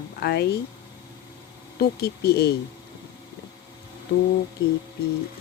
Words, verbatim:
ay two K P A. two K P A.